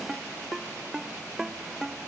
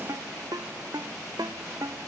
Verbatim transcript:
(no speech)